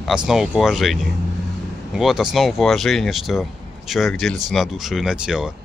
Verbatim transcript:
основоположений. Вот основоположение, что человек делится на душу и на тело.